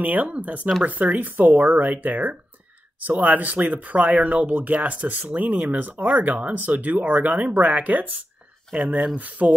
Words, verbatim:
selenium. That's number thirty-four right there. So obviously the prior noble gas to selenium is argon. So do argon in brackets. And then four